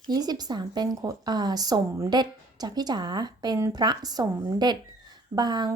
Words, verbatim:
ยี่สิบสามเป็นอ่าสมเด็จจากพี่จ๋าเป็นพระสมเด็จบาง